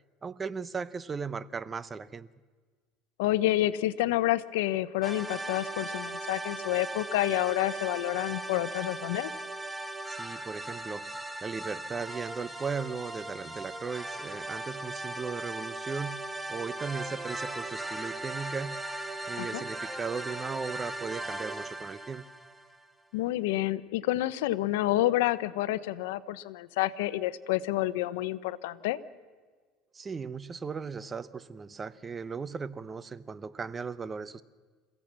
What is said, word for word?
aunque el mensaje suele marcar más a la gente. Oye, ¿y existen obras que fueron impactadas por su mensaje en su época y ahora se valoran por otras razones? Sí, por ejemplo, la libertad guiando al pueblo de, Dela- Delacroix, eh, antes fue un símbolo de revolución, hoy también se aprecia por su estilo y técnica, y el Ajá. significado de una obra puede cambiar mucho con el tiempo. Muy bien. ¿Y conoces alguna obra que fue rechazada por su mensaje y después se volvió muy importante? Sí, muchas obras rechazadas por su mensaje luego se reconocen cuando cambian los valores sociales.